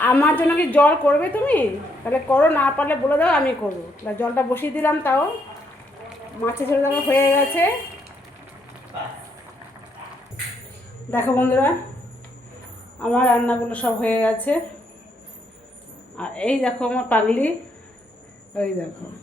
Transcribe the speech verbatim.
আমার জন্য কি জল করবে তুমি? তাহলে করো, না পারলে বলে দাও, আমি করবো। জলটা বসিয়ে দিলাম, তাও মাছের ঝোল দেখো হয়ে গেছে। দেখো বন্ধুরা, আমার রান্নাগুলো সব হয়ে গেছে। আর এই দেখো আমার পাগলি, ওই দেখো।